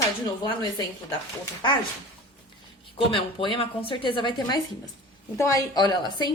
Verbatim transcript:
voltar de novo lá no exemplo da outra página, que como é um poema, com certeza vai ter mais rimas. Então aí, olha lá, sem